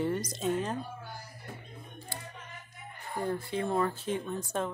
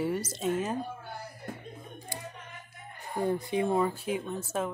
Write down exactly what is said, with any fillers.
and a few more cute ones over